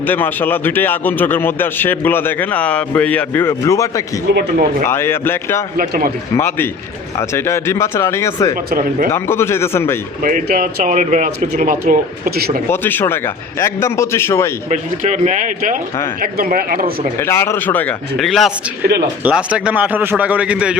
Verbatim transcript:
মাশাআল্লাহ দুইটাই আগুন চোখের মধ্যে। আর শেপগুলো দেখেন। ব্লুবারটা কি? আর এই ব্ল্যাকটা? ব্ল্যাকটা মাদি। মাদি। আচ্ছা, এটা ডিম বাচ্চা রানিং আছে? দাম কত চাইতেছেন ভাই? ভাই এটা চাওয়ার রেট ভাই আজকের জন্য মাত্র পঁচিশশো টাকা। পঁচিশশো টাকা একদম পঁচিশশো ভাই। ভাই যদি কেউ নেয় এটা একদম ভাই আঠারোশো টাকা। এটা আঠারোশো টাকা। এটা লাস্ট? এটা লাস্ট লাস্ট একদম আঠারোশো টাকা করে কিন্তু